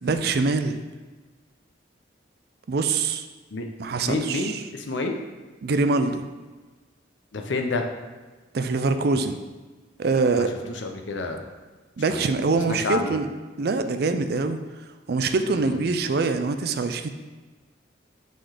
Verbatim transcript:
باك شمال. بص، مين ما مين حصلش. مين اسمه ايه؟ جريمالدو. ده فين ده؟ ده في ليفركوزن. ما آه شفتوش قبل كده. باك سمعت شمال. هو سمعت مشكلته عنه. إن- لا ده جامد قوي. هو مشكلته انه كبير شويه، يعني هو تسعة وعشرين.